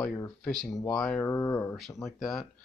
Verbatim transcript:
while you're fishing wire or something like that.